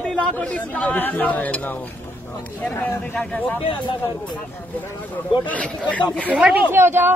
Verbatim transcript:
ऊपर पीछे हो जाओ।